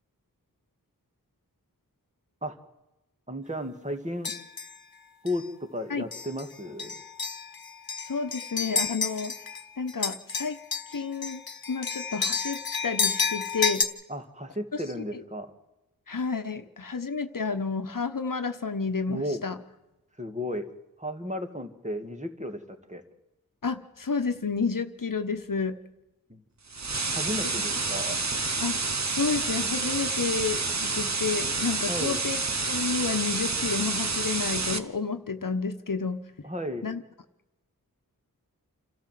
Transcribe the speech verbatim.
あ、あのちゃん、最近スポーツとかはい。やってます？そうですね。あの、なんか最近、まあ、ちょっと走ったりしてて、あ、走っ今てるんです年、か？はい、初めてあの、ハーフマラソンに出ましおお、た。すごい。ハーフマラソンってにじゅっキロでしたっけ？あ、そうです。にじゅっキロです。うん。初めてですか？あ、そうですね。初めて出て、なんかはい。到底的にはにじゅっキロも走れないと思ってたんですけど、はい。なんか